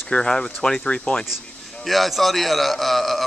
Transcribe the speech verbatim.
Career high with twenty-three points. Yeah, I thought he had a, a, a